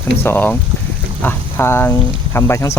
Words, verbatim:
ชั้นสองอ่ะทางทำใบชั้นสอง